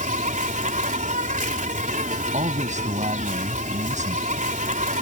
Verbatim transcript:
All this the right way, Nancy.